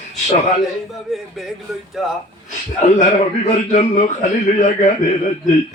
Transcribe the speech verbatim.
সকালে এইভাবে ব্যাগ লইটা আল্লাহর হবিবার জন্য খালি লইয়া গাড়ি